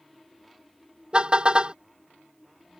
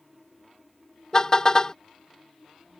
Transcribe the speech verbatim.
(no speech)